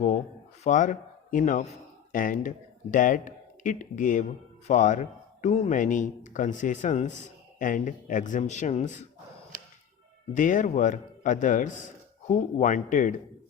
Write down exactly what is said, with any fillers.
go far enough and that it gave far too many concessions and exemptions. There were others who wanted